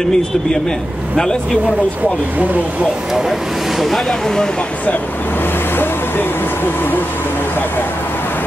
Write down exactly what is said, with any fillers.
it means to be a man. Now let's get one of those qualities, one of those laws, all right? So now y'all gonna learn about the Sabbath day. What is the day that we're supposed to worship the Most High God?